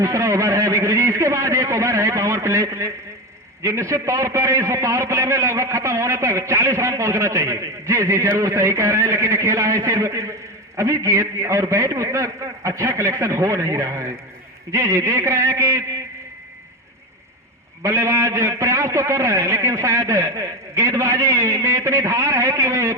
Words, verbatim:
दूसरा ओवर है विक्रू जी। इसके बाद एक ओवर है पावर प्ले जो निश्चित तौर पर इस पावर प्ले में लगभग खत्म होने तक चालीस रन पहुंचना चाहिए। जी जी जरूर सही कह रहे हैं, लेकिन खेला है सिर्फ अभी गेंद और बैट में उतना अच्छा कलेक्शन हो नहीं रहा है। जी जी देख रहे हैं कि बल्लेबाज प्रयास तो कर रहे हैं, लेकिन शायद गेंदबाजी में इतनी धार है कि वो